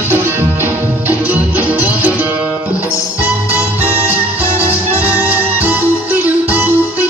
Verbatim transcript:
(no speech)